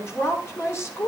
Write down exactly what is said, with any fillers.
dropped my score.